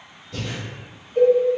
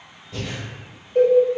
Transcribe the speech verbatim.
(no speech)